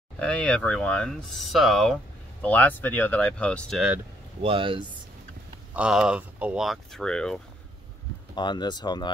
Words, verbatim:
Hey everyone, so the last video that I posted was of a walkthrough on this home that